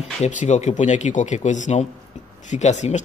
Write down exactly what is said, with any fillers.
É possível que eu ponha aqui qualquer coisa, senão fica assim. Mas